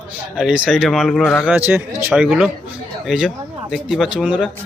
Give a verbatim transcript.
আর এই সাইডে মালগুলো রাখা আছে ছয়গুলো, এই যে দেখতেই পাচ্ছ বন্ধুরা।